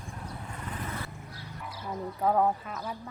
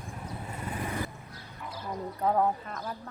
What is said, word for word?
อันนี้ก็รอพระวัด